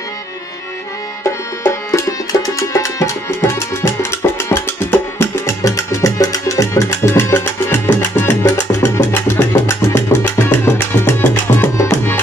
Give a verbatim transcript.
(no speech)